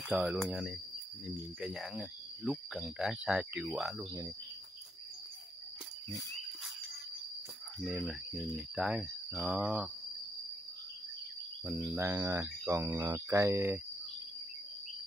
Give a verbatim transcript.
trời luôn nha anh em. Anh em nhìn cây nhãn này, lúc cần trái sai triệu quả luôn nha anh em. Anh em này, nhìn này, trái này, đó. Mình đang còn cây